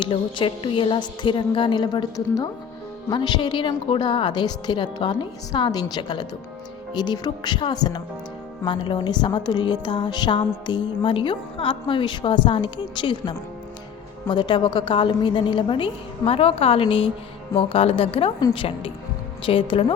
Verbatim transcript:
చెట్టు ఎలా స్థిరంగా నిలబడుతుందో మన శరీరం కూడా అదే స్థిరత్వాన్ని సాధించగలదు. ఇది వృక్షాసనం మనలోని సమతుల్యత, శాంతి మరియు ఆత్మవిశ్వాసానికి చిహ్నం. మొదట ఒక కాలు మీద నిలబడి మరో కాలుని మోకాలు దగ్గర ఉంచండి. చేతులను